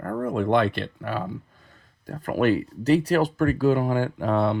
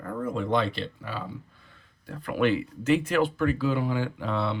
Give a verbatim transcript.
I really like it. Um, definitely, detail's pretty good on it. Um,